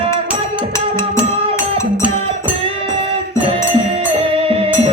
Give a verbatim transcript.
(no speech)